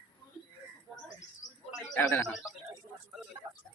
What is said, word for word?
দেখেন